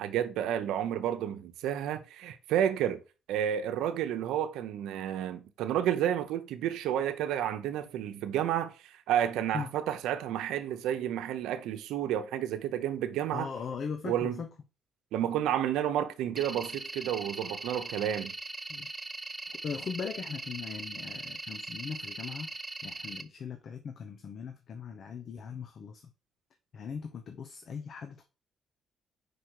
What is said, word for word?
حاجات بقى اللي عمري برضو ما هنساها. فاكر آه، الراجل اللي هو كان آه، كان راجل زي ما تقول كبير شوية كده عندنا في ال- في الجامعة. آه، كان مم. فتح ساعتها محل زي محل أكل سوري أو حاجة زي كده جنب الجامعة. اه اه ايوه فاكره فاكره. ولما كنا عملنا له ماركتنج كده بسيط كده وظبطنا له الكلام. آه، خد بالك احنا كنا يعني آه، كانوا مسمينا في الجامعة. يعني احنا الشلة بتاعتنا كانوا مسمينا في الجامعة العيال دي عيال مخلصة. يعني انت كنت بص اي حد